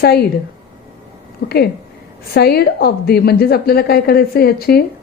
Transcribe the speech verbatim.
Side. Okay, side of the म्हणजेच आपल्याला काय करायचं, ह्याची